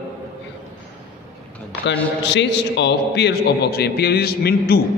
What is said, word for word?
consists of pairs of oxygen. Pairs mean two.